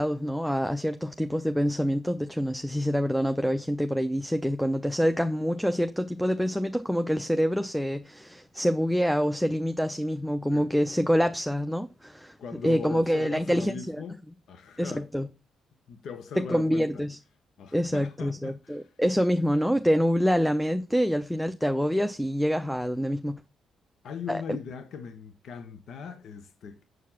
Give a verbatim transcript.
¿no? A, a ciertos tipos de pensamientos. De hecho, no sé si será verdad o no, pero hay gente por ahí dice que cuando te acercas mucho a cierto tipo de pensamientos, como que el cerebro se, se buguea o se limita a sí mismo, como que se colapsa, ¿no? Eh, Cuando Como el que la cerebro se lo inteligencia, mismo, ajá, exacto, te te observa de fuera. conviertes. Exacto, Ajá. exacto. Eso mismo, ¿no? Te nubla la mente y al final te agobias y llegas a donde mismo. Hay una Eh, idea que me encanta, este,